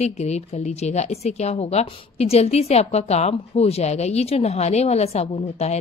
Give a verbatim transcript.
Great कर लीजिएगा। इससे क्या होगा कि जल्दी से आपका काम हो जाएगा। ये जो नहाने वाला साबुन होता है